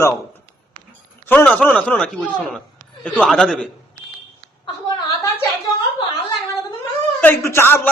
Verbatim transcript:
দাও, শোনো না শোনো না শোনো না কি বলছি শোনো না, একটু আদা দেবে। আমার আদা চাই, আমার ভালো লাগে না, তাই একটু চা